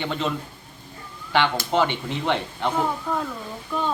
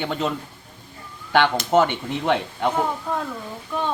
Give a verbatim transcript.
จะมาโยนตาของพ่อเด็กคนนี้ด้วยแล้วพ่อพ่อหนูก็